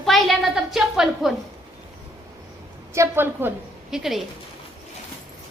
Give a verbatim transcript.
पहिल्यांदा तर चप्पल खोल, चप्पल खोल इकडे.